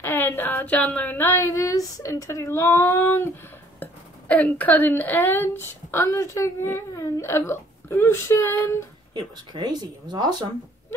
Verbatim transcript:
and uh, John Laurinaitis, and Teddy Long, and Cutting Edge, Undertaker, and Evolution. It was crazy. It was awesome.